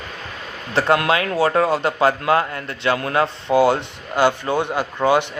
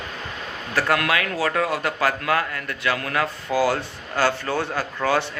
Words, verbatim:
The combined water of the Padma and the Jamuna falls uh, flows across